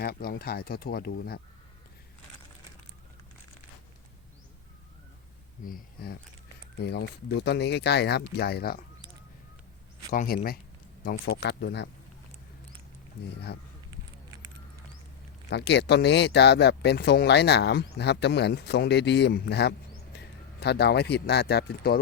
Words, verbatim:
ครับลองถ่ายทั่วๆดูนะครับนี่นะครับนี่ลองดูต้นนี้ใกล้ๆนะครับใหญ่แล้วกล้องเห็นไหมลองโฟกัสดูนะครับนี่นะครับสังเกตต้นนี้จะแบบเป็นทรงไร้หนามนะครับจะเหมือนทรงเดดีมนะครับถ้าเดาไม่ผิดน่าจะเป็นตัว